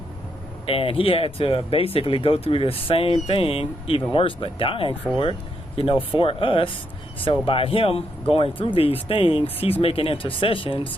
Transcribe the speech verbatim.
And he had to basically go through the same thing, even worse, but dying for it, you know, for us. So by him going through these things, he's making intercessions